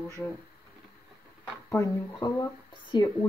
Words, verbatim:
уже понюхала. Все